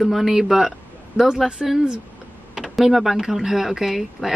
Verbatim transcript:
the money, but those lessons made my bank account hurt, okay? Like,